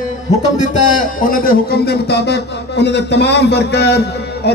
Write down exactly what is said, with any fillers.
हुक्म दिता है, उन्होंने हुक्म के मुताबिक उन्होंने तमाम वर्कर